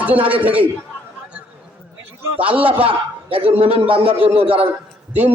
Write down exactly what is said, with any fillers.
দিন আগে থেকেই আল্লাহ পাক একজন মুমিন বান্দার জন্য যারা দিন